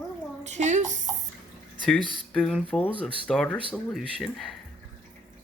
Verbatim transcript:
Two, two spoonfuls of starter solution.